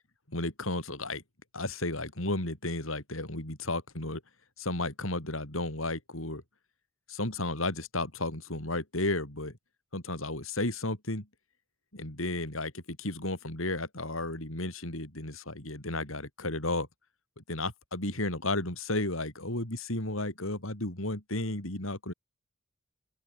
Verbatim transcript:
when it comes to, like, I say, like, women and things like that when we be talking or something might come up that I don't like, or sometimes I just stop talking to them right there, but sometimes I would say something, and then, like, if it keeps going from there after I already mentioned it, then it's like, yeah, then I gotta cut it off. But then I I be hearing a lot of them say, like, "Oh, it be seeming like, uh, if I do one thing, then you're not gonna"